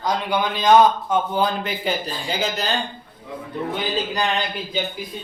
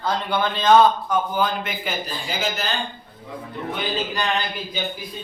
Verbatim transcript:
अनुगमन या अपोहन भी कहते हैं। क्या कहते हैं? तो वही लिखना है कि जब किसी